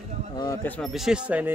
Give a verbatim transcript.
त्यसमा विशेष चाहिने